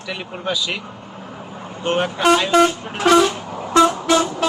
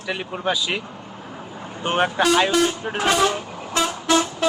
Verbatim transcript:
টেলিপুরবাসী তো একটা হাই